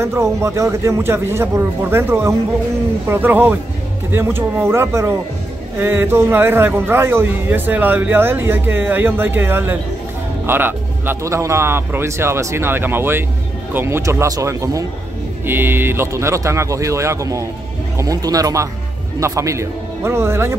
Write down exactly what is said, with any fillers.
Dentro un bateador que tiene mucha eficiencia por, por dentro, es un, un pelotero joven que tiene mucho por madurar, pero eh, es toda una guerra de contrario y esa es la debilidad de él y hay que, ahí es donde hay que darle él. Ahora, Las Tunas es una provincia vecina de Camagüey con muchos lazos en común y los tuneros te han acogido ya como, como un tunero más, una familia. Bueno, desde el año